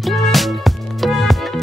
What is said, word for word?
(no speech)